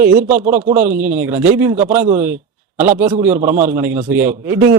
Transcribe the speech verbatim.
எதிர்பார்ப்போட கூட இருக்குன்னு சொல்லி நினைக்கிறேன். ஜெய்பீமுக்கு அப்புறம் இது ஒரு நல்லா பேசக்கூடிய ஒரு படமா இருக்குன்னு நினைக்கிறேன். சூர்யா வெயிட்டிங்